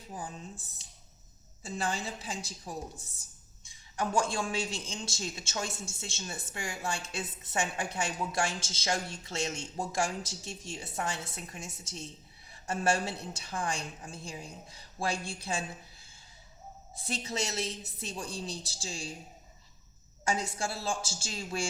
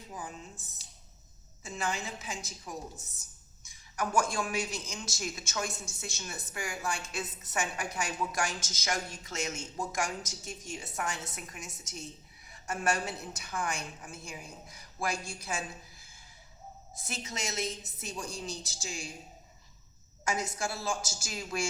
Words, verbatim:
Wands, the Nine of Pentacles, and what you're moving into, the choice and decision that Spirit like is saying, okay, we're going to show you clearly, we're going to give you a sign, a synchronicity, a moment in time, I'm hearing, where you can see clearly, see what you need to do. And it's got a lot to do with